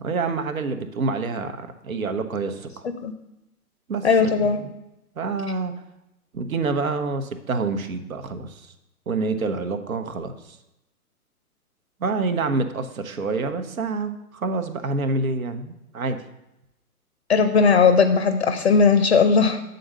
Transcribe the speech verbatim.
هي اهم حاجه اللي بتقوم عليها اي علاقه هي الثقه. ثقة. بس. أيوه طبعًا. ف جينا بقى سبتها ومشيت بقى خلاص، ونهيت العلاقه خلاص. اي نعم متأثر شويه، بس خلاص بقى هنعمل ايه يعني، عادي. ربنا يعوضك بحد أحسن منها إن شاء الله.